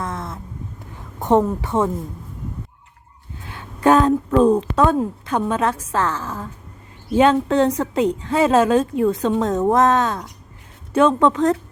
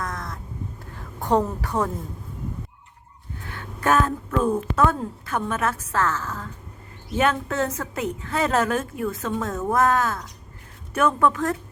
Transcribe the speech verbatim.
คงทนการปลูกต้นธรรมรักษายังเตือนสติให้ระลึกอยู่เสมอว่าจงประพฤติ